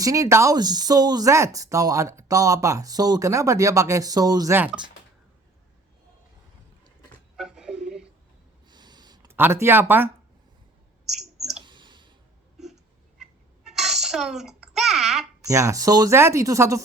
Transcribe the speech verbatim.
Sini tahu so that, tahu tahu apa? So kenapa dia pakai so that? Artinya apa? So that. Ya, so that itu satu